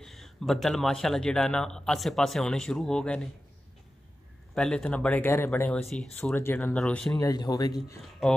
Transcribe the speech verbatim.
ਬੱਦਲ ਮਾਸ਼ਾਅੱਲਾ ਜਿਹੜਾ ਨਾ ਆਸੇ ਪਾਸੇ ਹੋਣੇ ਸ਼ੁਰੂ ਹੋ ਗਏ ਨੇ। ਪਹਿਲੇ ਤਾਂ ਨਾ ਬੜੇ ਗਹਿਰੇ ਬਣੇ ਹੋਏ ਸੀ, ਸੂਰਜ ਜਿਹੜਾ ਨਾ ਰੋਸ਼ਨੀ ਅੱਜ ਹੋਵੇਗੀ।